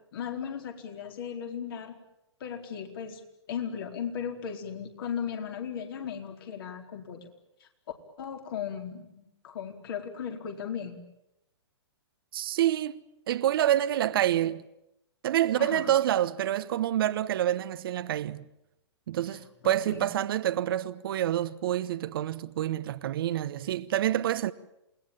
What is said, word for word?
Más o menos aquí se hace lo similar, pero aquí, pues, ejemplo, en Perú, pues sí, mi- cuando mi hermana vivía allá me dijo que era con pollo o con, con, creo que con el cuy también. Sí, el cuy lo venden en la calle. También lo venden en Ajá, todos lados, pero es común verlo que lo venden así en la calle. Entonces puedes ok. ir pasando y te compras un cuy o dos cuys y te comes tu cuy mientras caminas y así. También te puedes sentar.